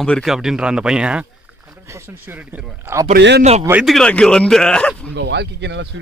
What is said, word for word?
இருக்கு அப்படின்ற அந்த பையன் அப்புறம் ஏன் நான் வயிற்றுக்கிடா இங்க வந்த உங்க வாழ்க்கைக்கு நல்லா